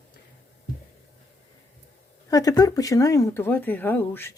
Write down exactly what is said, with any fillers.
А тепер починаємо готувати галушечки.